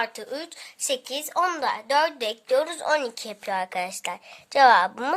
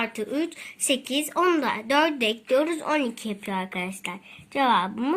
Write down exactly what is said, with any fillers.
artı üç, sekiz, onu da dörde ekliyoruz, on iki yapıyor arkadaşlar. Cevabımız